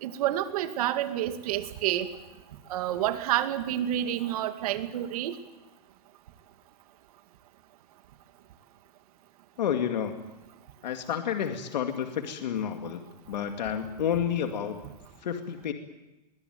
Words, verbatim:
It's one of my favorite ways to escape. Uh, what have you been reading or trying to read? Oh, you know, I started a historical fiction novel, but I'm only about fifty pages.